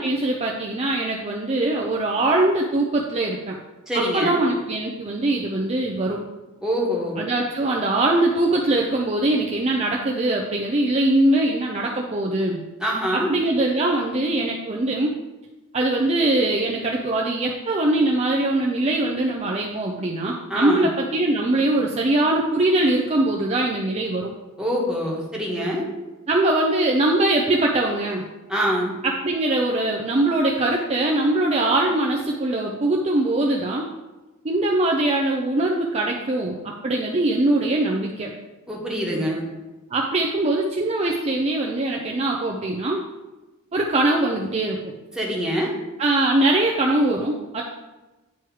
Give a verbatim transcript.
அப்படின்னு சொல்லி பார்த்தீங்கன்னா, எனக்கு வந்து ஒரு ஆழ்ந்த தூக்கத்தில இருப்பேன். சரிங்க. அப்பதான் எனக்கு எனக்கு வந்து இது வந்து வரும். ஓஹோ! அதாச்சும் அந்த ஆழ்ந்த தூக்கத்தில இருக்கும்போது எனக்கு என்ன நடக்குது அப்படிங்கிறது, இல்ல இனிமே என்ன நடக்க போகுது ஆஹா. அப்படிங்கிறதெல்லாம் வந்து எனக்கு வந்து அது வந்து எனக்கு கிடைக்கும். அது எப்ப வந்து இந்த மாதிரியான நிலை வந்து நம்ம அடைவோம் அப்படின்னா, ஆ. நம்மள பத்தின நம்மளே ஒரு சரியான புரிதல் இருக்கும்போது தான் இந்த நிலை வரும். ஓஹோ! சரிங்க. நம்ம வந்து நம்ப எப்படிப்பட்டவங்க? ஆ. அப்படிங்கிற ஒரு நம்மளுடைய கருத்த நம்மளுடைய ஆழ் மனசுக்குள்ள புகுத்தும்போது தான், இந்த மாதிரியான உணர்வு கிடைக்கும் அப்படிங்கிறது என்னுடைய நம்பிக்கை. ஓ! புரியுதுங்க. அப்படி இருக்கும்போது சின்ன வயசுலேருந்தே வந்து எனக்கு என்ன ஆகும் அப்படின்னா, ஒரு கனவு வந்துகிட்டே இருக்கும். சரிங்க. ஆ நெறைய கனவு வரும். அத்